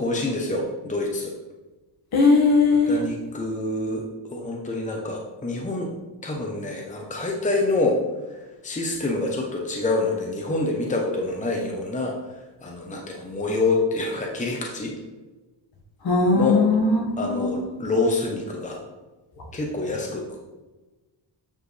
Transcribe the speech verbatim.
美味しいんですよ、ドイツ。え豚ー、肉、本当になんか、日本、多分ね、あの解体のシステムがちょっと違うので、日本で見たことのないような、あの、なんていうの、模様っていうか、切り口はの、あの、ロース肉が結構安く